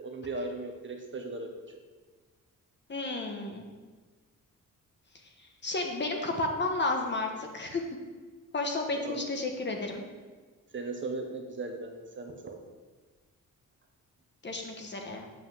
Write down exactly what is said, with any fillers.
Onun bir ayrımı yok. Direkt staj olarak açık. Hmm. Şey, benim kapatmam lazım artık. Hoş sohbetin için teşekkür ederim. Seninle sohbet etmek güzeldi. Ben de sen de sağ ol. Görüşmek üzere.